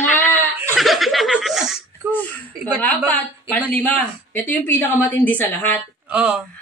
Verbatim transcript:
Pangapat, panlima. Ito yung pinakamatindi sa lahat. Oh.